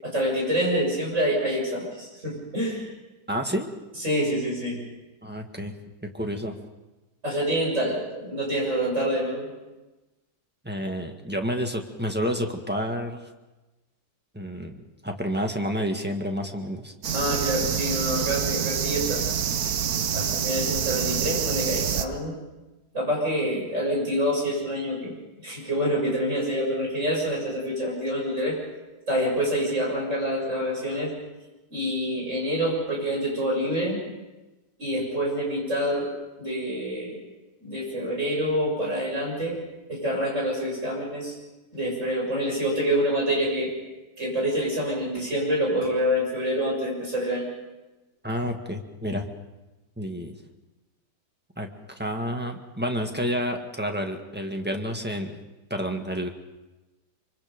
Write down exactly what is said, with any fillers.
Hasta veintitrés de diciembre hay, hay exámenes. Ah, sí. Sí, sí, sí, sí. Ah, ok, qué curioso. Allá tienen tal, no tienen tan tarde, ¿no? Eh, yo me, deso- me suelo desocupar mm, a primera semana de diciembre, más o menos. Ah, claro, sí, no, no, acá, acá sí hasta, hasta, final- hasta veintitrés pone que hay exámenes. Capaz que al veintidós si es un año que, que bueno que termina ese año, pero en general son estas fechas, veintidós veintitrés está, y después ahí sí arrancan las, las vacaciones, y enero prácticamente todo libre, y después de mitad de, de febrero para adelante es que arrancan los exámenes de febrero. Ponele, si vos te quedó una materia que, que parece el examen en diciembre, lo puedes volver a ver en febrero antes de empezar el año. Ah, ok, mira. Y acá, bueno, es que allá, claro, el, el invierno es en, perdón, el,